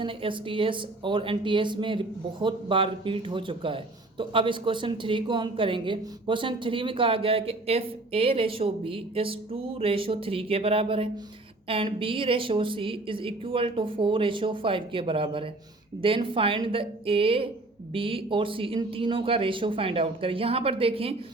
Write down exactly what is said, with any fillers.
S T S और N T S में बहुत बार रिपीट हो चुका है। तो अब इस क्वेश्चन थ्री को हम करेंगे। क्वेश्चन थ्री में कहा गया है कि F A ratio B is to ratio three के बराबर है and B ratio C is equal to four ratio five के बराबर है। Then find the A B और सी, इन तीनों का रेशो फाइंड आउट करें। यहाँ पर देखें